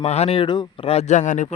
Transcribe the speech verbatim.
మహనీయుడు, రాజ్యాంగ నిపుణుడు.